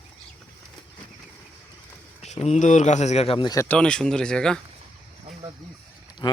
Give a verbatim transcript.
সুন্দর গাছ আছে কাকা, আপনার ক্ষেতটা অনেক সুন্দর হয়েছে কাকা।